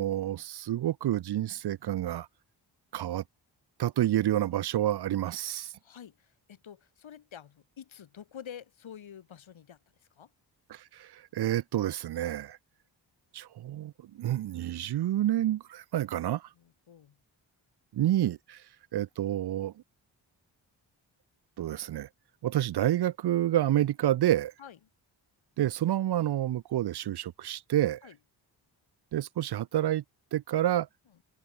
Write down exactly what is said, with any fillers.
もうすごく人生観が変わったと言えるような場所はあります。はい。えっと、それってあの、いつどこでそういう場所に出会ったんですか？えっとですね、ちょう、ん、にじゅうねんぐらい前かな？ほう。に、えっととですね、私大学がアメリカで、はい。で、そのままあの向こうで就職して、はい。で、少し働いてから、うん。